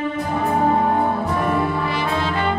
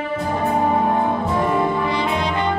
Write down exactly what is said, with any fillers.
(no speech)